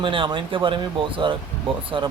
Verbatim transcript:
मैंने अमाइन के बारे में बहुत सारा बहुत सारा